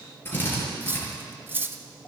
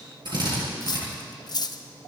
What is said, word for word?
(no speech)